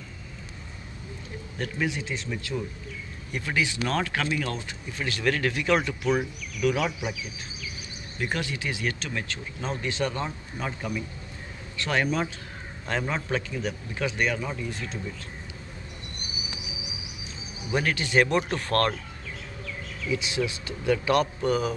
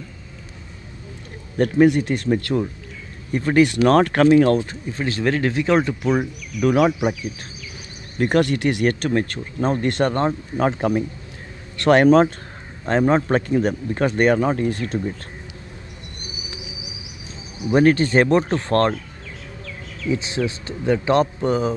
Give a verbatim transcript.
that means it is mature. If it is not coming out, if it is very difficult to pull, do not pluck it, because it is yet to mature. Now these are not, not coming. So I am not, I am not plucking them because they are not easy to get. When it is about to fall, it's just the top uh,